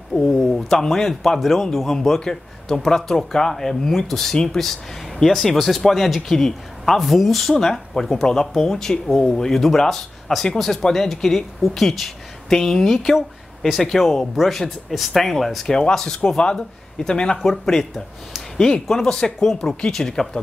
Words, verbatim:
o tamanho padrão do humbucker, então para trocar é muito simples. E assim, vocês podem adquirir avulso, né? Pode comprar o da ponte ou e do braço, assim como vocês podem adquirir o kit. Tem em níquel, esse aqui é o Brushed Stainless, que é o aço escovado, e também na cor preta. E quando você compra o kit de captador,